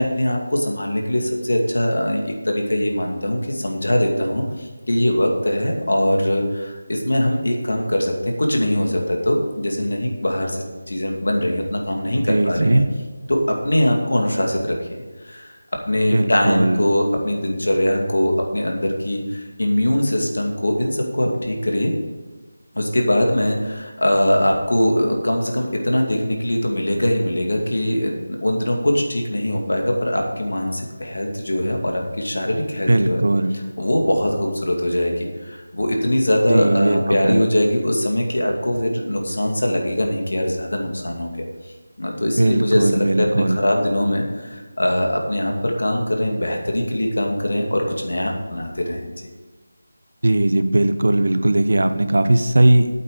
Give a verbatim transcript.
अपने आप को सँभालने के लिए सबसे अच्छा अ, एक तरीका ये मानता हूँ कि समझा देता हूँ कि ये वक़्त है और इसमें हम एक काम कर सकते हैं, कुछ नहीं हो सकता तो जैसे नहीं बाहर से चीज़ें बन रही हैं, उतना काम नहीं कर जी, पा रहे जी। हैं, तो अपने आप को अनुशासित रखिए। अपने टाइम बिल्कुल। को, अपनी दिनचर्या को, अपने अंदर की इम्यून सिस्टम को, इन सबको आप ठीक करिए। उसके बाद मैं अ, आपको अ, कम से कम इतना देखने के लिए तो मिलेगा ही मिलेगा कि अ, उन दिनों कुछ ठीक नहीं हो पाएगा, पर आपकी मानसिक हेल्थ जो है और आपकी शारीरिक हेल्थ जो है, बिल्कुल। वो बहुत खूबसूरत हो जाएगी। वो इतनी ज़्यादा जी, ये अ, तो प्यारी है। हो जाएगी उस समय कि आपको फिर नुकसान-सा लगेगा नहीं कि यार ज़्यादा नुकसान हो गया। अ, तो इसलिए मुझे बिल्कुल, ऐसा लगता है अपने बिल्कुल। खराब दिनों में अ, अपने आप पर काम करें, बेहतरी के लिए काम करें और कुछ नया अपनाते रहें। जी। जी, जी। बिल्कुल, बिल्कुल। देखिए, आपने काफ़ी सही